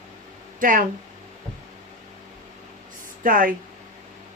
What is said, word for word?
down, stay.